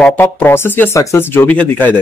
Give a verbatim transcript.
Popup process या success जो भी है दिखाई दे।